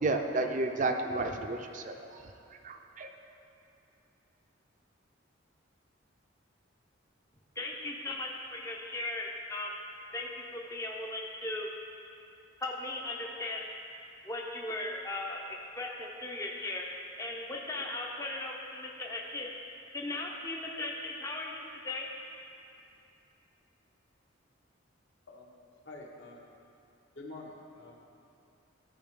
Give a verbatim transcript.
Yeah, that you're exactly right for what you said. Thank you so much for your shares. Um, thank you for being willing to help me understand what you were uh, expressing through your share. And with that, I'll turn it over to Mister Ashish. Good now to you, Mister Ashish. How are you today? Uh, hi. Uh, good morning. Uh,